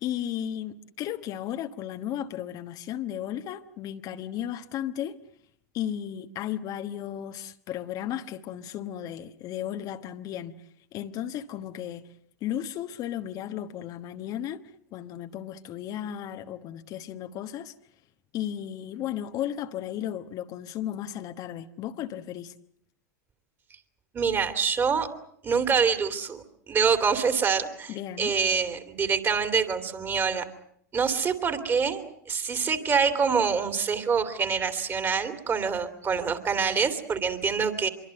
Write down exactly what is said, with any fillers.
Y creo que ahora con la nueva programación de Olga me encariñé bastante y hay varios programas que consumo de, de Olga también. Entonces como que Luzu suelo mirarlo por la mañana cuando me pongo a estudiar o cuando estoy haciendo cosas. Y bueno, Olga por ahí lo, lo consumo más a la tarde. ¿Vos cuál preferís? Mira, yo nunca vi Luzu, debo confesar. Bien. Eh, directamente consumí Olga. No sé por qué, sí sé que hay como un sesgo generacional con los, con los dos canales, porque entiendo que